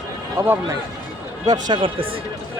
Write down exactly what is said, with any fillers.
অভাব নাই, ব্যবসা করতেছি।